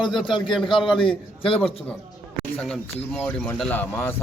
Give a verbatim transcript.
తెలియపరుస్తున్నాను. సంఘం చిగురుమామిడి మండల మహా